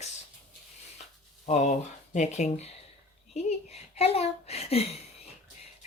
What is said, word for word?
Max are making, hello,